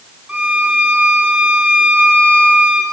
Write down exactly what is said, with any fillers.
(no speech)